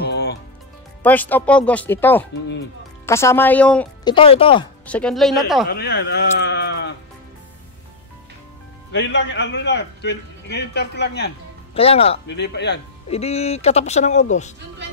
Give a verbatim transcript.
Oo. First of August ito. Mm-hmm. Kasama yung ito, ito. Second lane okay, na to. Ano yan? Uh, ngayon lang, ano lang, twenty, ngayon thirty lang yan. Kaya nga. Hindi pa yan. Hindi katapusan ng August.